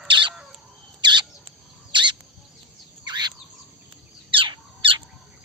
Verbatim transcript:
(no speech)